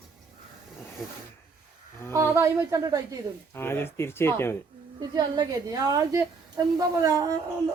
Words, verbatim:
ആ അതായി വെച്ചാണ്ട് ടൈറ്റ് ചെയ്തോളൂ. തിരിച്ചു തിരിച്ച് നല്ല കയറ്റി ആഴ്ച എന്താ പറയാ